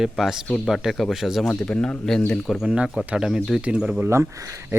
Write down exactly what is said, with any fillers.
Passport বা টাকা পয়সা জমা দেবেন না, লেনদেন করবেন না, কথাটা আমি দুই তিনবার বললাম।